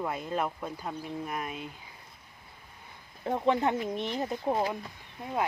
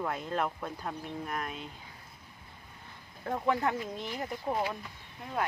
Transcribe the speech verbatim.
ไหวเราควรทำยังไงเราควรทำอย่างนี้ค่ะทุกคนไม่ไหว